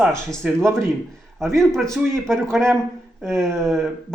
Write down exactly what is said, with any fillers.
старший син Лаврін, а він працює перукарем е,